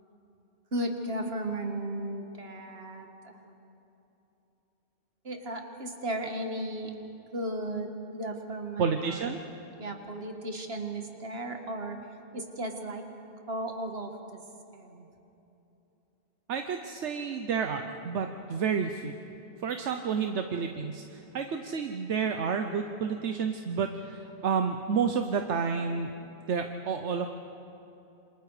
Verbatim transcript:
good government that i- uh, is there any good government, Politician? yeah, politician is there, or it's just like all, all of the same? I could say there are, but very few. For example, in the Philippines, I could say there are good politicians, but um, most of the time, they're all,